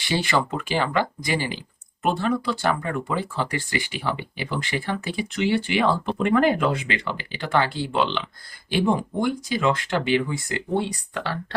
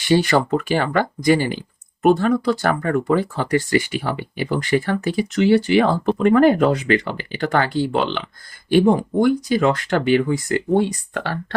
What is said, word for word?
সেই সম্পর্কে আমরা জেনে নিই। প্রধানত চামড়ার উপরে ক্ষতের সৃষ্টি হবে এবং সেখান থেকে চুইয়ে চুইয়ে অল্প পরিমাণে রস বের হবে, এটা তো আগেই বললাম। এবং ওই যে রসটা বের হইছে ওই স্থানটা